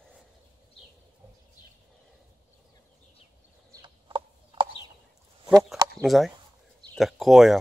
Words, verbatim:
Krok nazaj. Tako, ja.